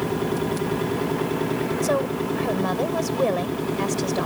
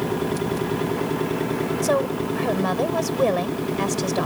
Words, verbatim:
So, her mother was willing, asked his daughter.